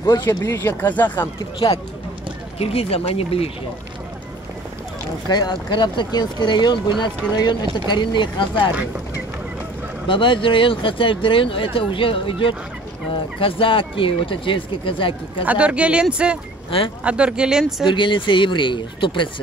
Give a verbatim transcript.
Больше ближе к казахам, Кипчак. Киргизам они ближе. Карабтакенский район, Буйнакский район – это коренные хазары. Бабайский район, Хасарский район – это уже идет э, казаки, вот эти казаки, казаки. А доргелинцы? А? А доргелинцы? Доргелинцы евреи, сто процентов.